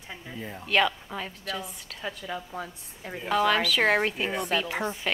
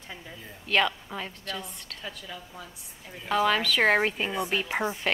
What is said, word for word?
tender. Yeah. Yep, I've They'll just touch it up once everything. Oh, I'm sure everything will be perfect.